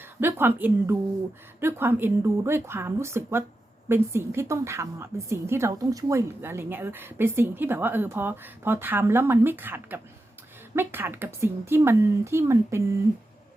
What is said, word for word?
ด้วยความเอ็นดูด้วยความเอ็นดูด้วยความรู้สึกว่าเป็นสิ่งที่ต้องทำอ่ะเป็นสิ่งที่เราต้องช่วยเหลืออะไรเงี้ยเออเป็นสิ่งที่แบบว่าเออพอพอทำแล้วมันไม่ขัดกับไม่ขัดกับสิ่งที่มันที่มันเป็น